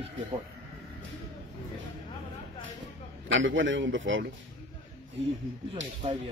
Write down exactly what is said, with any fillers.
Na mekuwa na hiyo ng'ombe faulu. Hizo ni five years.